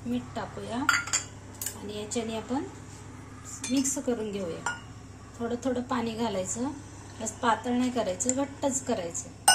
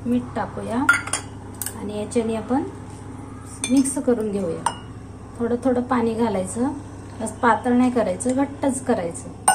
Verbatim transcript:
मीठ टाकूया आणि याच्याने आपण मिक्स करून घेऊया. थोडं थोडं पाणी घालायचं, बस पातळ नाही करायचं, घट्टच करायचं.